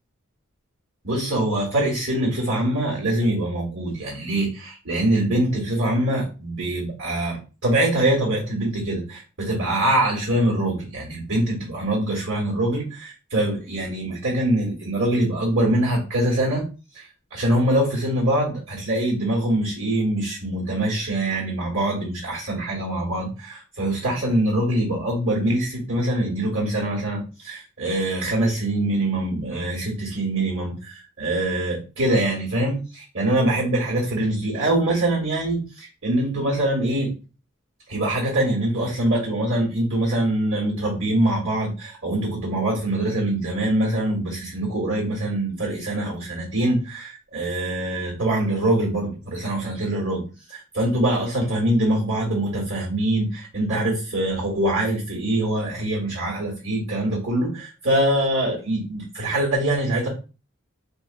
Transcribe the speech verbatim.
بص، هو فرق السن بصفة عامة لازم يبقى موجود. يعني ليه؟ لأن البنت بصفة عامة بيبقى طبيعتها، هي طبيعة البنت كده، بتبقى أعقل شوية من الراجل. يعني البنت بتبقى ناضجة شوية عن الراجل. ف يعني محتاجة إن إن الراجل يبقى أكبر منها بكذا سنة، عشان هم لو في سن بعض هتلاقي دماغهم مش ايه مش متماشية يعني مع بعض، مش احسن حاجة مع بعض. فيستحسن ان الراجل يبقى اكبر من الست، مثلا يديله كام سنة مثلا، آه خمس سنين مينيمم، آه ست سنين مينيمم، آه كده يعني، فاهم؟ يعني انا بحب الحاجات في الرينج دي. او مثلا يعني ان انتوا مثلا ايه، يبقى حاجة تانية ان انتوا اصلا بقى تبقوا مثلا انتوا مثلا متربيين مع بعض، او انتوا كنتوا مع بعض في المدرسة من زمان مثلا، بس سنكوا قريب مثلا فرق سنة او سنتين. آه طبعا للراجل برضو فرق سنه وسنتين للراجل. فانتوا بقى اصلا فاهمين دماغ بعض، متفاهمين. انت عارف آه، هو عاقل في ايه، هو هي مش عاقله في ايه، الكلام ده كله. ف في الحاله دي يعني ساعتها